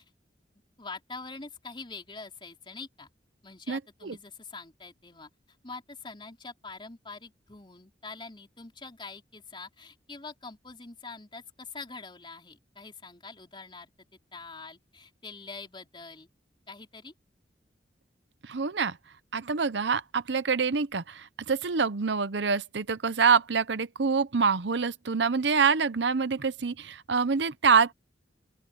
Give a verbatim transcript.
वातावरणच काही वेगळं असायचं नाही का? म्हणजे आता तुम्ही नक्कीच. जसं सांगताय तेव्हा. मग आता सणांच्या पारंपरिक धून, तालांनी तुमच्या गायिकेचा किंवा कंपोजिंगचा अंदाज कसा घडवला आहे? काही सांगाल? उदाहरणार्थ ते ताल, ते लय बदल काहीतरी? हो ना. आता बघा आपल्याकडे नाही का, जसं लग्न वगैरे असते, तर कसा आपल्याकडे खूप माहोल असतो ना, म्हणजे ह्या लग्नामध्ये कशी अ, म्हणजे त्यात